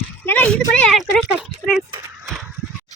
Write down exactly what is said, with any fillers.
ஏன்னா இது கூட ஃப்ரெண்ட்ஸ்